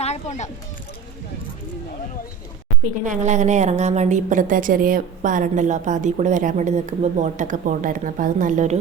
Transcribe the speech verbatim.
പിന്നെ ഞങ്ങൾ അങ്ങനെ ഇറങ്ങാൻ വേണ്ടി ഇപ്പുറത്തെ ചെറിയ പാലുണ്ടല്ലോ, അപ്പോൾ അതിൽ കൂടെ വരാൻ വേണ്ടി നിൽക്കുമ്പോൾ ബോട്ടൊക്കെ പോകണ്ടായിരുന്നു. അപ്പോൾ അത് നല്ലൊരു